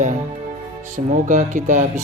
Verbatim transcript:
Semoga kita bisa